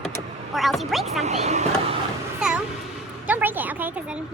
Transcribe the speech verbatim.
or else you break something. So don't break it, okay? Because then